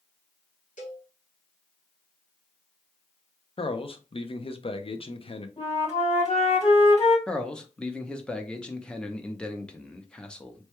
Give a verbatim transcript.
Charles, leaving his baggage in Cannon. Charles, leaving his baggage in Cannon in Dennington Castle.